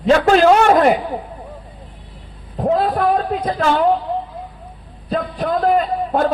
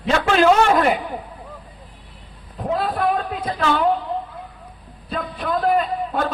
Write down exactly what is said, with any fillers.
या कोई और है? थोड़ा सा और पीछे जाओ, जब चौदह